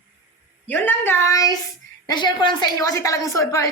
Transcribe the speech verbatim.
Yun lang guys. Na-share ko lang sa inyo kasi talagang super